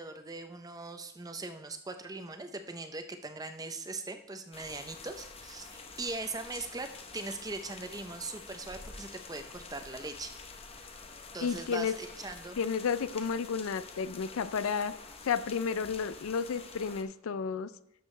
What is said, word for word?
alrededor de unos, no sé, unos cuatro limones, dependiendo de qué tan grandes estén, pues medianitos. Y a esa mezcla tienes que ir echando el limón súper suave porque se te puede cortar la leche. ¿Y Entonces vas tienes, echando. tienes así como alguna técnica para, o sea, primero lo- los exprimes todos